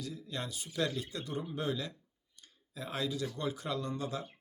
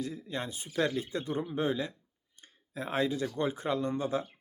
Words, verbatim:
Yani Süper Lig'de durum böyle. E, ayrıca gol krallığında da